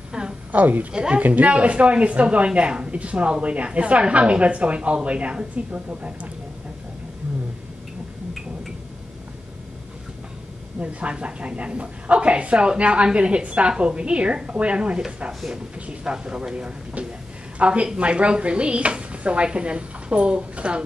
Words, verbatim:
Oh, oh you, you can do no, that. No, it's going. It's still going down. It just went all the way down. It started humming, oh. but it's going all the way down. Let's see if it'll go back up again. That's okay. Hmm. The time's not counting down anymore. Okay, so now I'm going to hit stop over here. Oh, wait, I don't want to hit stop here because she stopped it already. I don't have to do that. I'll hit my rope release so I can then pull some